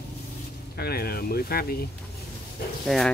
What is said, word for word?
Các cái này là mới phát đi. Đây này.